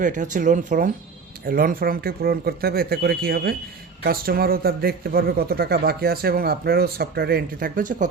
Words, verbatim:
এটা হচ্ছে loan form. Loan ফর্মটি পূরণ করতে হবে। এতে করে কি হবে, কাস্টমারও তার দেখতে পারবে কত টাকা বাকি আছে এবং আপনারও সফটওয়্যারে এন্ট্রি থাকবে যে কত